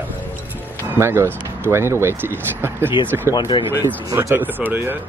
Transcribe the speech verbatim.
Matt goes, do I need to wait to eat? He is wondering if he take the photo yet?